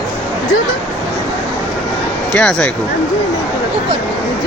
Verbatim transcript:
જો તો ક્યાં સાયકું